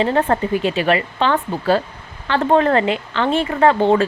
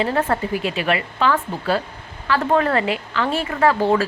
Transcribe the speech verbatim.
ജനന സർട്ടിഫിക്കറ്റുകൾ, പാസ്ബുക്ക്, അതുപോലെ തന്നെ അംഗീകൃത ബോർഡ്